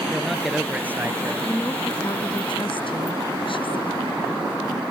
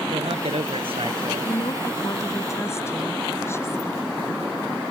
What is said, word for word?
You'll not get overexcited. I know I totally trust you. She's